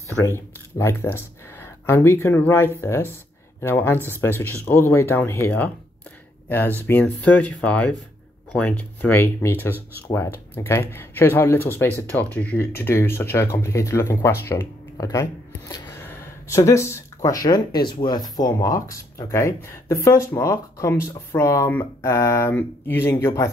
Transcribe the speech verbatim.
three, like this. And we can write this in our answer space, which is all the way down here, as being thirty-five point three meters squared. Okay, shows how little space it took to, to do such a complicated looking question. Okay, so this question is worth four marks. Okay, the first mark comes from um, using your Python